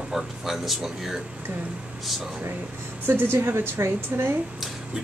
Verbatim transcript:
Park to find this one here. Good. So. Great. So did you have a trade today?